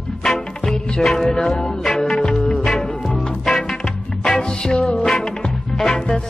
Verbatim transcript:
eternal love, as sure as the